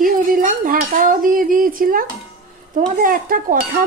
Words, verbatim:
দিলাম, ঢাকাও দিয়ে দিয়েছিলাম। তোমাদের একটা কথা